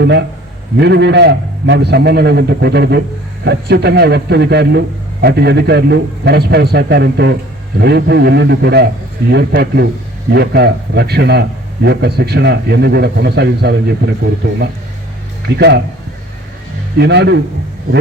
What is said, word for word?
మీరు కూడా మాకు సంబంధం లేదంటే కుదరదు. ఖచ్చితంగా వక్త అధికారులు అటు అధికారులు పరస్పర సహకారంతో రేపు ఎల్లుండి కూడా ఈ ఏర్పాట్లు ఈ యొక్క రక్షణ ఈ యొక్క శిక్షణ ఇవన్నీ కూడా కొనసాగించాలని చెప్పి నేను కోరుతూ ఉన్నా. ఇక ఈనాడు